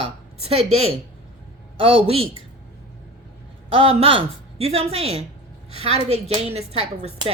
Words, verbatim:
today, a week, a month. You feel what I'm saying? How did they gain this type of respect?